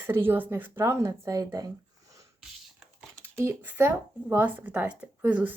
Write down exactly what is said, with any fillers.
серйозних справ на цей день. І все у вас вдасться. Ви